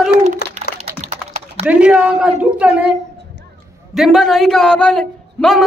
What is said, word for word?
दुनिया का दुखता ने दिम्बा नहीं का आबल मामा